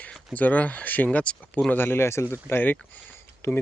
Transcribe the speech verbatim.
जर शेंगाच पूर्ण झालेले असेल तर डायरेक्ट तुम्ही